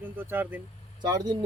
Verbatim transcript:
পর্যন্ত চার দিন চার দিন